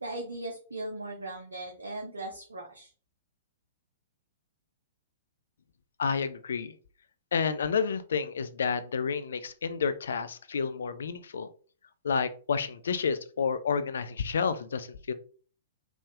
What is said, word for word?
The ideas feel more grounded and less rushed. I agree. And another thing is that the rain makes indoor tasks feel more meaningful, like washing dishes or organizing shelves doesn't feel